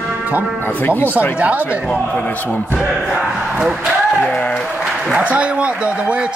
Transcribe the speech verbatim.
Tom, I think Tom he's taking too long for this one. Oh. Yeah. I'll tell you what, though, the way